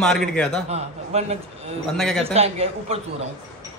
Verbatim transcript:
Market गया था। हाँ, वरना वरना क्या कहते हैं, ऊपर सो रहा हूँ।